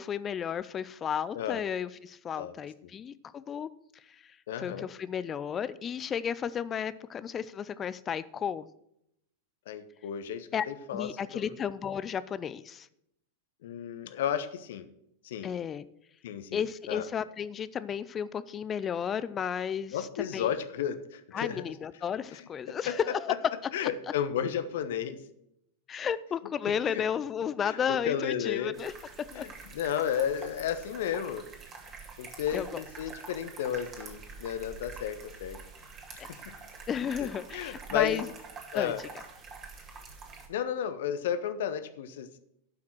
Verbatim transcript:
fui melhor foi flauta, Hã. eu fiz Ah, flauta e sim. pícolo, foi o que eu Aham. fui melhor, e cheguei a fazer uma época não sei se você conhece taiko? Taiko, já É escutei falar, aquele só que eu aquele nunca tambor japonês. Hum, eu acho que sim. Sim. É. Sim, sim. Esse esse Hã. eu aprendi também, fui um pouquinho melhor, mas Nossa, que também exótico. ai menino, eu adoro essas coisas. Tambor japonês. Ukulele, né, uns uns nada intuitivo, Ukulele. né. Não, é é assim mesmo. Tem que Eu ser tem que ser gosto. diferentão, assim. Não, não, tá certo, tá certo. É. Mas Mas hã, hã. diga. Não, não, não, eu só ia perguntar, né, tipo, vocês